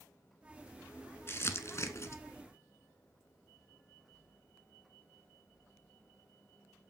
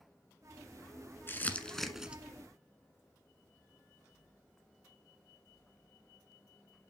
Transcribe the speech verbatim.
(no speech)